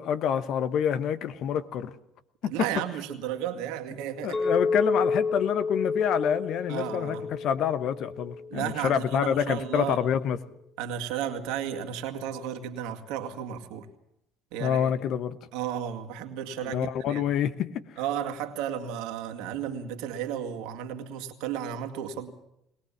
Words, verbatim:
اجعص عربيه هناك الحمار الكر. لا يا عم مش الدرجات دي يعني. انا بتكلم على الحته اللي انا كنا فيها على الاقل، يعني الناس كانت هناك ما اه كانش عندها عربيات يعتبر، لا يعني احنا الشارع عندنا هنا بتاعنا ما ده كان شاء فيه ثلاث الله. عربيات مثلا. انا الشارع بتاعي انا الشارع بتاعي صغير جدا على فكره، واخره مقفول اه وانا يعني. كده برضه. اه بحب الشارع ده جدا وان يعني. واي. اه انا حتى لما نقلنا من بيت العيله وعملنا بيت مستقل، انا عملته قصاد